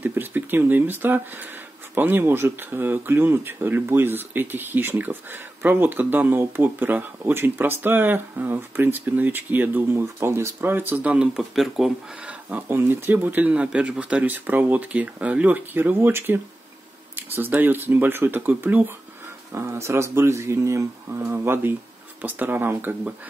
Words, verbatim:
перспективные места вполне может клюнуть любой из этих хищников. Проводка данного поппера очень простая. В принципе, новички, я думаю, вполне справятся с данным попперком. Он не требовательный, опять же, повторюсь, в проводке. Легкие рывочки. Создается небольшой такой плюх с разбрызгиванием воды по сторонам, как бы.